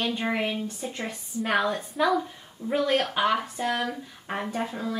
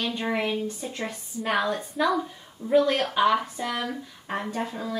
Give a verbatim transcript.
mandarin citrus smell. It smelled really awesome. Um, definitely